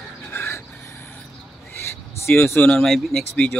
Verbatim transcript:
See you soon on my next video.